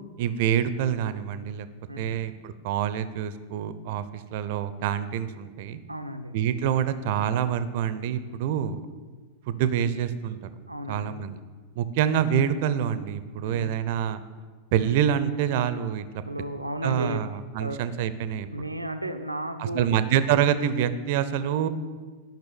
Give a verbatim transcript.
ఈ వేడుకలు గానివ్వండి, లేకపోతే ఇప్పుడు కాలేజు, స్కూ ఆఫీస్‌లలో క్యాంటీన్స్ ఉంటాయి. వీటిలో గూడా చాలా వరకు అండి ఇప్పుడు ఫుడ్ వేస్ట్ జేస్తుంటారు చాలామంది. ముఖ్యంగా వేడుకల్లో అండి. ఇప్పుడు ఏదైనా పెళ్ళిలంటే చాలు ఇట్లా పెద్ద ఫంక్షన్స్ అయిపోయినాయి ఇప్పుడు. అసలు మధ్య తరగతి వ్యక్తి అసలు